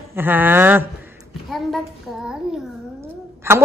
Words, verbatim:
À. Không bắt cỡ nữa. Không